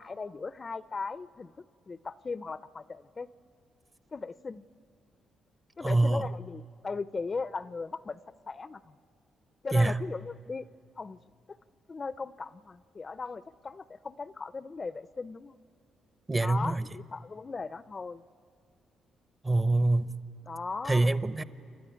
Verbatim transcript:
ở đây giữa hai cái hình thức tập gym hoặc là tập ngoài trời là cái cái vệ sinh. Cái vệ sinh ở đây là gì? Tại vì chị là người mắc bệnh sạch sẽ mà, cho nên yeah. là ví dụ như đi phòng tức cái nơi công cộng mà thì ở đâu là chắc chắn là sẽ không tránh khỏi cái vấn đề vệ sinh, đúng không? Dạ đó, đúng rồi chị. Chỉ sợ cái vấn đề đó thôi. Ồ. Đó. Thì em cũng thấy